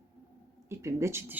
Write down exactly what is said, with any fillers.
İpim de çitiş